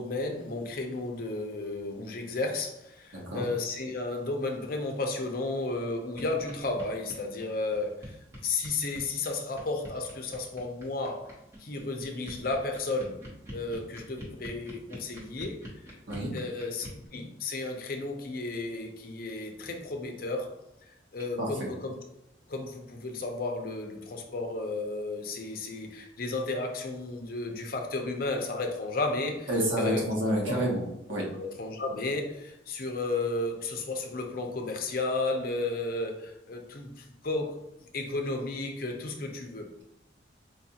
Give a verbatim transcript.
domaine, mon créneau de, où j'exerce, D'accord. euh, c'est un domaine vraiment passionnant euh, où il y a du travail, c'est-à-dire euh, si, c'est, si ça se rapporte à ce que ça soit moi qui redirige la personne euh, que je devrais conseiller, Oui. euh, c'est oui, c'est un créneau qui est, qui est très prometteur. Euh, comme, Parfait. comme, comme vous pouvez le savoir, le, le transport, euh, c'est, c'est les interactions de- du facteur humain ne s'arrêteront jamais. Et ça va Euh, être en vrai, carrément. Oui. s'arrêteront jamais, sur, euh, que ce soit sur le plan commercial, euh, euh, tout, tout- co- économique, euh, tout ce que tu veux.